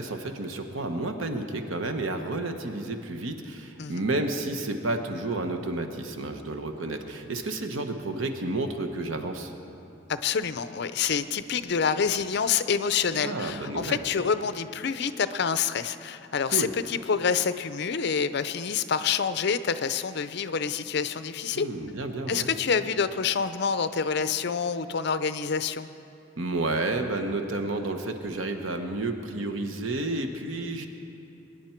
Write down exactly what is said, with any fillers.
En fait, je me surprends à moins paniquer quand même et à relativiser plus vite, Mmh. même si c'est pas toujours un automatisme, hein, je dois le reconnaître. Est-ce que c'est le genre de progrès qui montre que j'avance? Absolument, oui. C'est typique de la résilience émotionnelle. Ah, bonne En fait, nouvelle. tu rebondis plus vite après un stress. Alors, ces Cool. petits progrès s'accumulent et bah, finissent par changer ta façon de vivre les situations difficiles. Hmm, bien, bien, Est-ce que bien. tu as vu d'autres changements dans tes relations ou ton organisation? Ouais, bah, notamment dans le fait que j'arrive à mieux prioriser et puis